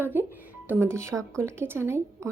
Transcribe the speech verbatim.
তোমাদের সকলকে জানাই